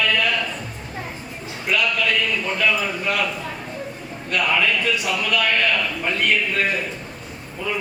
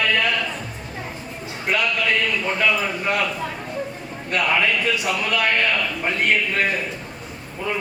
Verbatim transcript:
விழாக்களையும் கொண்டாடுகிறார். இந்த அனைத்து சமுதாய பள்ளி என்று